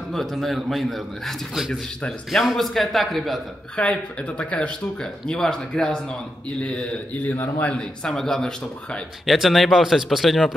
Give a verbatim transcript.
Ну, это, наверное, мои, наверное, тиктоки засчитались. Я могу сказать так, ребята, хайп — это такая штука, неважно, грязный он или, или нормальный, самое главное, чтобы хайп. Я тебя наебал, кстати, последний вопрос.